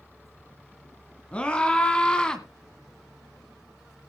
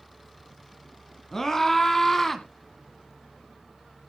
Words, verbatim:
Ah!